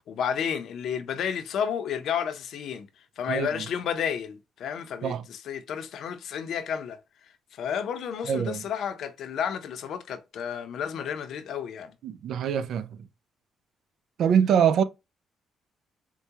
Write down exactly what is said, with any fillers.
وبعدين اللي البدايل يتصابوا يرجعوا الاساسيين، فما ايوه. يبقاش ليهم بدايل، فاهم؟ صح. فبيضطروا يستحملوا تسعين دقيقه كامله. فبرضه الموسم ده ايوه الصراحه كانت لعنه الاصابات كانت آه، ملازمه ريال مدريد قوي يعني. ده حقيقة فعلا. طب انت